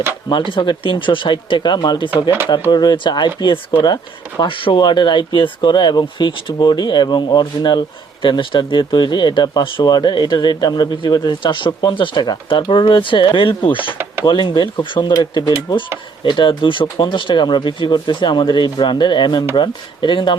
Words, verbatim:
Multi socket তিনশো ষাট টাকা মাল্টি সকেট। তারপরে রয়েছে আইপিএস করা পাঁচশো ওয়ার্ডের আইপিএস করা এবং ফিক্সড বডি এবং অরিজিনাল ট্রানজিস্টর দিয়ে তৈরি, এটা পাঁচশো ওয়ার্ডের। এটা রেট আমরা বিক্রি করতেছি চারশো পঞ্চাশ টাকা। তারপরে রয়েছে বেল পুশ কলিং বেল, খুব সুন্দর একটি বেল পুশ, এটা দুইশো পঞ্চাশ টাকা আমরা বিক্রি করতেছি আমাদের এই ব্র্যান্ডের এম এম ব্র্যান্ড। এটা কিন্তু